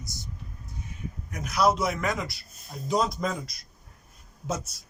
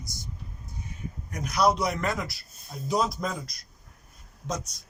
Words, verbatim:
And how do I manage? I don't manage, but